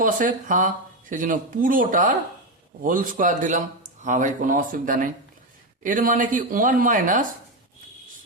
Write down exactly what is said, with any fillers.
বসে হ্যাঁ, সেই জন্য পুরোটার হোল স্কোয়ার দিলাম। হ্যাঁ ভাই কোনো অসুবিধা নেই। এর মানে কি ওয়ান মাইনাস